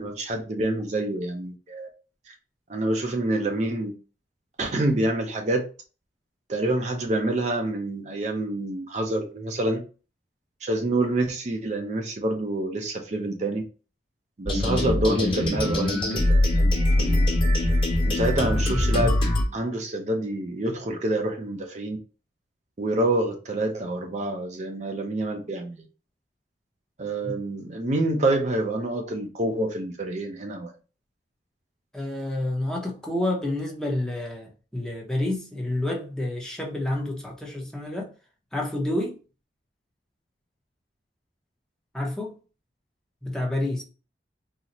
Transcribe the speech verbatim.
مفيش حد بيعمل زيه يعني. انا بشوف ان لامين بيعمل حاجات تقريبا محدش بيعملها من ايام هازارد مثلا. مش عايزين نقول ميسي لان ميسي برضو لسه في ليفل تاني، بس هازارد هو اللي كان لاعب رهيب جدا. من ساعتها ما بشوفش لاعب عنده استعداد يدخل كده يروح المدافعين ويراوغ الثلاثة أو أربعة زي ما لامين يامال بيعمل. أم، مين طيب هيبقى نقط القوة في الفريقين هنا؟ آه، نقاط القوة بالنسبة ل- لباريس، الواد الشاب اللي عنده تسعتاشر سنة ده، عارفه دوي؟ عارفه بتاع باريس.